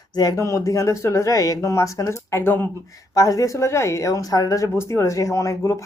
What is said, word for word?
যে একদম মধ্যখান দিয়ে চলে যায়, একদম মাঝখান দিয়ে একদম পাশ দিয়ে চলে যায় এবং স্যারটা যে বুঝতে পারে যে অনেকগুলো